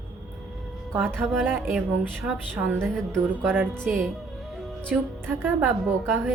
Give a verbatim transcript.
কথা বলা এবং সব সন্দেহ দূর করার চেয়ে চুপ থাকা বা বোকা হয়ে